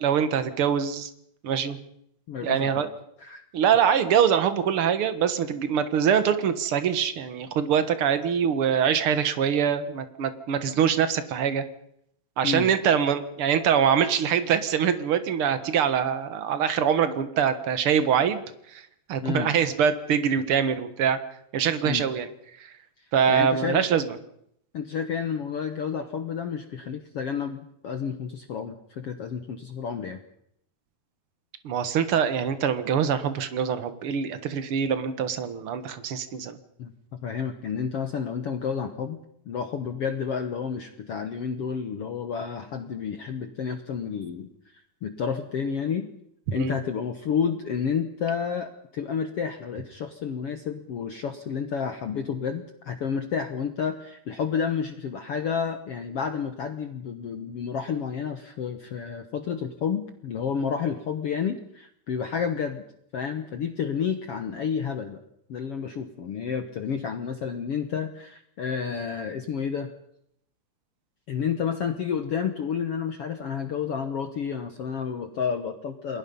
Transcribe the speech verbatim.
لو انت هتتجوز ماشي ما يعني غ... ينفعش. لا لا عادي اتجوز عن حب وكل حاجه، بس ما, تتج... ما ت- زي ما انت قلت ما تستعجلش، يعني خد وقتك عادي وعيش حياتك شويه، ما ما, ما تزنوش نفسك في حاجه، عشان امم انت لما يعني انت لو ما عملتش الحاجات اللي انت عايز تعملها دلوقتي هتيجي على على اخر عمرك وانت هت- شايب وعيب، هتكون امم عايز بقى تجري وتعمل وبتاع، يعني شكلك وحش امم قوي يعني، يعني انت شايف فملهاش لازمه. انت شايف يعني ان موضوع الجواز على الحب ده مش بيخليك تتجنب ازمه منتصف العمر، فكره ازمه منتصف العمر يعني؟ ما هو اصل انت يعني انت لو متجوز عن حب مش متجوز عن حب، ايه اللي هتفرق فيه لما انت مثلا عندك خمسين ستين سنه؟ افهمك ان انت مثلا لو انت متجوز عن حب، اللي هو حب بجد بقى، اللي هو مش بتاع اليومين دول، اللي هو بقى حد بيحب التاني اكتر من ال... من الطرف التاني يعني. انت امم هتبقى مفروض ان انت تبقى مرتاح لو لقيت الشخص المناسب والشخص اللي انت حبيته بجد، هتبقى مرتاح. وانت الحب ده مش بتبقى حاجة يعني بعد ما بتعدي ب... ب... بمراحل معينة في في فترة الحب، اللي هو مراحل الحب يعني، بيبقى حاجة بجد، فاهم؟ فدي بتغنيك عن اي هبل بقى. ده اللي انا بشوفه، ان هي بتغنيك عن مثلا ان انت آه اسمه ايه ده، ان انت مثلا تيجي قدام تقول ان انا مش عارف انا هتجوز على مراتي، انا اصلا انا بطلت